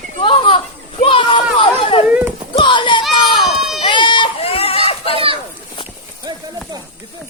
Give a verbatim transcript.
Gol! Gol! Gol! Gol ito! Eh!